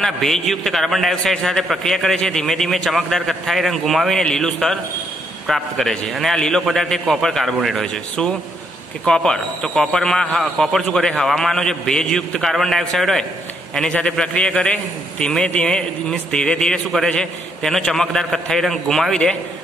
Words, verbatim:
ભેજયુક્ત carbon dioxide સાથે પ્રક્રિયા કરે છે, ધીમે ધીમે ચમકદાર કથ્થાઈ રંગ ગુમાવીને લીલું સ્તર પ્રાપ્ત કરે છે અને આ લીલો પદાર્થ એ કોપર કાર્બોનેટ હોય છે. શું કે કોપર, તો કોપરમાં કોપર શું કરે, હવામાનનો જે ભેજયુક્ત કાર્બન ડાયોક્સાઇડ હોય એની સાથે પ્રક્રિયા કરે, ધીમે ધીમે મીન્સ ધીરે ધીરે શું કરે છે, તેનો ચમકદાર કથ્થાઈ રંગ ગુમાવી દે